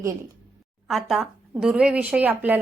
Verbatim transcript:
गेली. आता दुर्वेविषयी आपल्याला